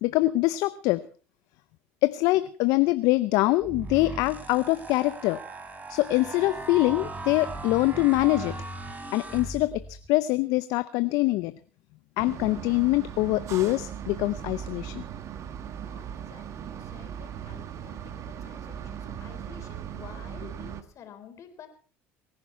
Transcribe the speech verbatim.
become disruptive. It's like when they break down, they act out of character. So instead of feeling, they learn to manage it. And instead of expressing, they start containing it. And containment over years becomes isolation. Exactly, you said it, and it becomes isolation. So, isolation while being surrounded by